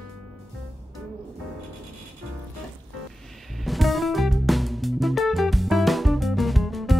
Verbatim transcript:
(no speech)